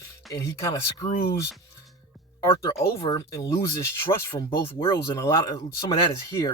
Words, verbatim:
and he kind of screws Arthur over and loses trust from both worlds, and a lot of some of that is here.